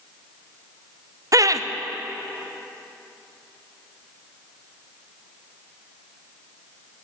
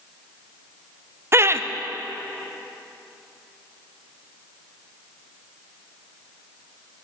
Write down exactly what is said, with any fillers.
(no speech)